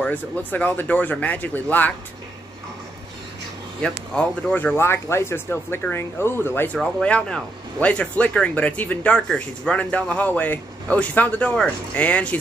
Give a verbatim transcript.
It looks like all the doors are magically locked. Yep, all the doors are locked. Lights are still flickering. Oh, the lights are all the way out now. The lights are flickering, but it's even darker. She's running down the hallway. Oh, she found the door. And she's